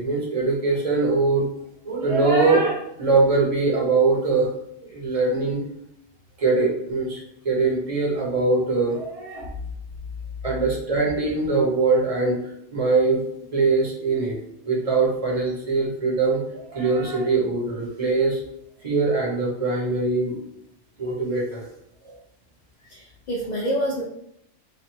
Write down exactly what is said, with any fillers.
Means education would no longer be about uh, learning cred- means credential about uh, understanding the world and my place in it. Without financial freedom, curiosity would replace fear and the primary motivator. If money was